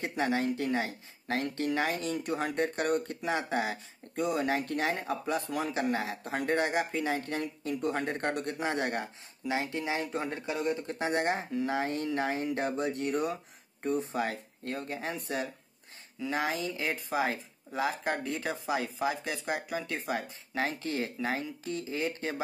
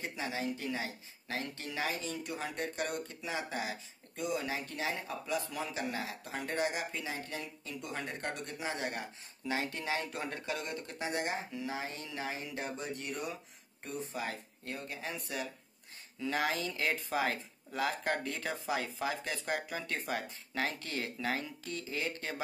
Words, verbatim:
कितना ninety nine, ninety nine into hundred करोगे कितना आता है, क्यों नाइन्टी नाइन अब प्लस वन करना है तो हंड्रेड आएगा, फिर नाइन्टी नाइन इंटू हंड्रेड कर दो कितना आ जाएगा, नाइन्टी नाइन इंटू हंड्रेड करोगे तो कितना आ जाएगा nine nine double zero to five, ये हो गया answer. Nine eight five, last का डिजिट है फाइव, फाइव का square twenty five, ninety eight, ninety eight के बाद